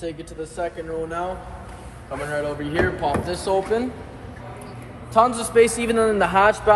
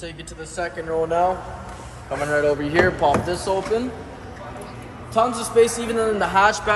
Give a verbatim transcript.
Take it to the second row now. Coming right over here, pop this open. Tons of space even in the hatchback.